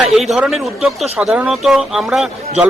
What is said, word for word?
এই ধরনের উদ্যোগ তো সাধারণত আমরা জল